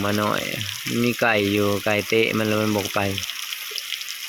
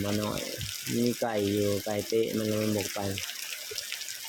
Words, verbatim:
มาหน่อยมีไก่อยู่ไก่เตะมันเลยมันบกไป